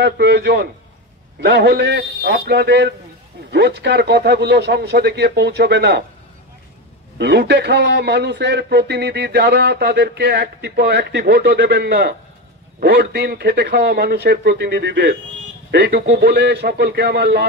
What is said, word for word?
প্রয়োজন না হলে আপনাদের রোজকার কথাগুলো সংসদে গিয়ে পৌঁছবে না। লুটে খাওয়া মানুষের প্রতিনিধি যারা, তাদেরকে একটি একটি ভোটও দেবেন না। ভোট দিন খেটে খাওয়া মানুষের প্রতিনিধিদের। এইটুকু বলে সকলকে আমার